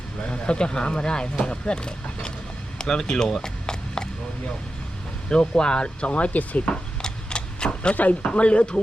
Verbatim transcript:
เขาจะหามาได้ให้กับเพื่อนเลยแล้วกิโลอะโลเดียวโลกว่าสองร้อยเจ็ดสิบเราใส่มันเหลือถุง